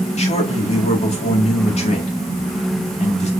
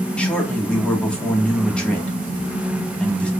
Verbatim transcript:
Shortly we were before New Madrid, and with